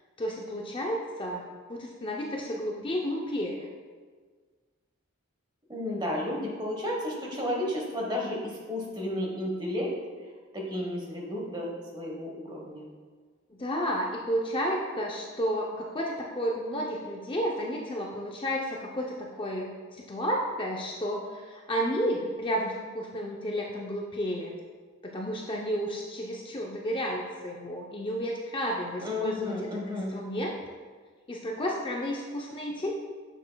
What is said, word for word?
То есть и получается, будет становиться всё глупее и глупее. М-да, люди получается, что человечество, даже искусственный интеллект, такие низведут до своего уровня. Да, и получается, что какой-то такой у многих людей, я заметила, получается какой-то такой ситуация, что они рядом с искусственным интеллектом глупее, потому что они уж чересчур доверяются ему и не умеют правильно использовать Мгм, этот мгм. инструмент. И с другой стороны, искусственный интеллект